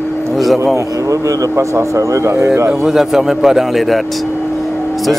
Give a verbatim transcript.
Nous avons... Je veux mieux ne pas s'enfermer dans les dates. Ne vous enfermez pas dans les dates. Mais